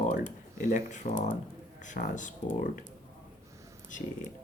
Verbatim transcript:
called electron transport chain.